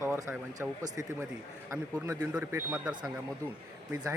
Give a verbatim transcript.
पवारसाहेबांच्या उपस्थितीमध्ये आम्ही पूर्ण दिंडोरी पेठ मतदारसंघामधून मी जाहीर